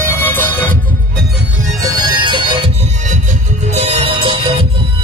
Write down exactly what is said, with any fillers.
(no speech)